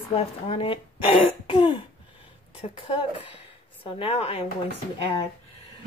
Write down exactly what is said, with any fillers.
left on it to cook. So now I am going to add